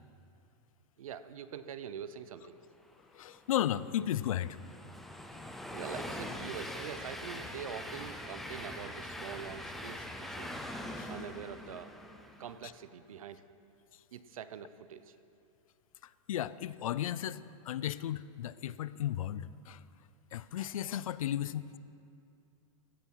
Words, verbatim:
Yeah, you can carry on. You were saying something. No, no, no. You please go ahead. Yeah, like yes, yes. I think they often complain about the small long footage, unaware of the complexity behind each second of footage. Yeah, if audiences understood the effort involved, appreciation for television